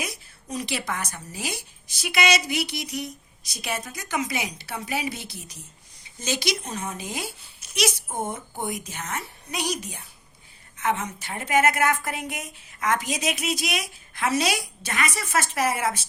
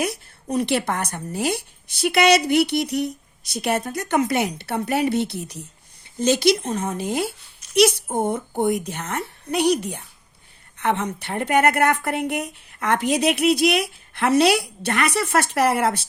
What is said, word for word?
उनके पास हमने शिकायत भी की थी। शिकायत मतलब कंप्लेंट कंप्लेंट भी की थी, लेकिन उन्होंने इस ओर कोई ध्यान नहीं दिया। अब हम थर्ड पैराग्राफ करेंगे। आप ये देख लीजिए, हमने जहाँ से फर्स्ट पैराग्राफ